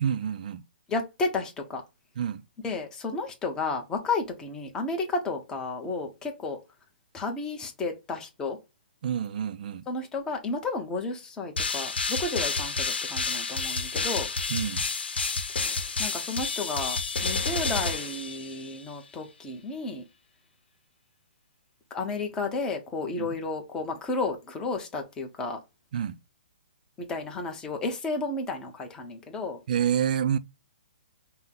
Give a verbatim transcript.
うんうんやってた人か。うん。うん。で、その人が若い時にアメリカとかを結構旅してた人、うんうんうん。その人が今多分ごじゅっさいとかろくじゅうはいかんけどって感じなんと思うんだけど、うん。なんかその人がにじゅう代の時にアメリカでこういろいろこう、まあ、苦労苦労したっていうかうん。みたいな話をエッセイ本みたいなのを書いてはんねんけど、へえ、うん。